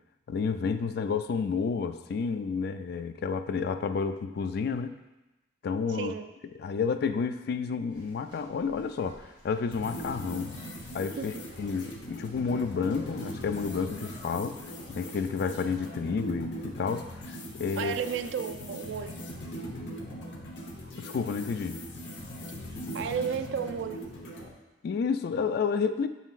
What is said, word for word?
Ela inventa uns negócios novos, assim, né? Que ela, apre- ela trabalhou com cozinha, né? Então, Sim. aí ela pegou e fez um um macarrão. Olha, olha só, ela fez um macarrão. Aí fez tipo um molho branco, acho que é molho branco que se fala, né? Aquele que vai farinha de trigo e, e tal. Mas ela inventou o molho. Desculpa, não entendi. Aí ela inventou o molho. Isso, ela, ela replicou.